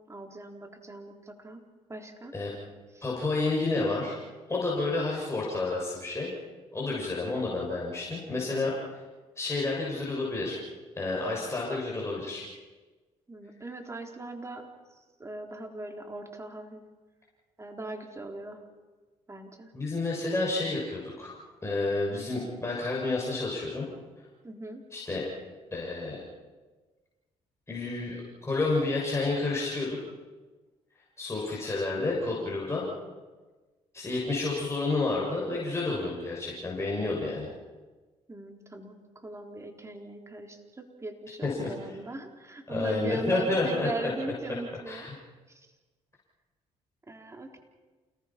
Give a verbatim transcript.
Alacağım, bakacağım mutlaka. Başka? E, Papua Yeni Gine var. O da böyle hafif orta arası bir şey. O da güzel ama onu da ben beğenmiştim. Mesela şeylerde güzel olabilir. E, Ice'larda güzel olabilir. Hı, evet, Ice'larda e, daha böyle orta hafif e, daha güzel oluyor bence. Biz mesela şey yapıyorduk. E, bizim ben kayak dünyasında çalışıyordum. Hı hı. İşte e, y- Kolombiya, Kenya karıştırıyorduk. Soğuk filtrelerle Cold Brew'da. İşte yetmiş otuz oranı vardı ve güzel oluyordu gerçekten. Beğeniliyordu yani. Hı, tamam. Kolombiya'yı Kenya'yı karıştırıp yetmiş otuz oranında. Bunları bir Aynen. yandan da tekrarlayayım ki unutmayayım. Ee, okey.